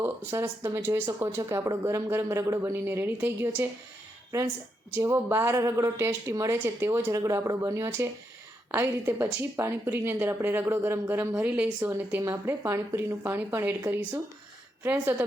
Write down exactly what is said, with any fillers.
તો સરસ તમે જોઈ શકો છો કે આપણો ગરમ ગરમ રગડો બનીને રેડી થઈ ગયો છે ફ્રેન્ડ્સ। જેવો બહાર રગડો ટેસ્ટી મળે છે તેવો જ રગડો આપણો બન્યો છે। આવી રીતે પછી પાણીપુરીની અંદર આપણે રગડો ગરમ ગરમ ભરી લઈશું અને તેમાં આપણે પાણીપુરીનું પાણી પણ એડ કરીશું ફ્રેન્ડ્સ। તો